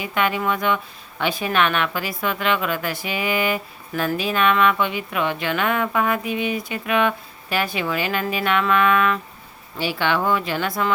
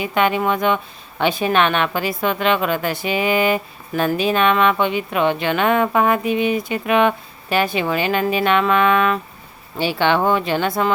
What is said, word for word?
तारी म्हजो अशें नानापरी स्तोत्र करत अशें नंदी नामा पवित्र जन पाहती विचित्र त्या शिवणे नंदी नामा एका हो जनसम